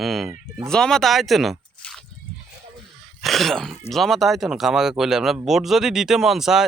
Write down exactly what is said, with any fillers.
হুম জমাতে আইতো না জমাতে আইতো না খামাকে কইলে আমরা ভোট যদি দিতে মন চায়